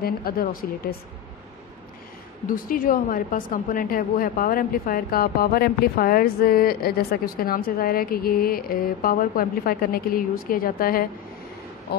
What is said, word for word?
Then other oscillators. दूसरी जो हमारे पास कंपोनेंट है वो है पावर एम्पलीफायर का। पावर एम्पलीफायर्स जैसा कि उसके नाम से ज़ाहिर है कि ये पावर को एम्पलीफाई करने के लिए यूज़ किया जाता है